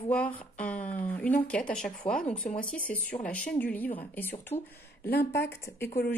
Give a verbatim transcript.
avoir un, une enquête à chaque fois. Donc ce mois-ci, c'est sur la chaîne du livre et surtout l'impact écologique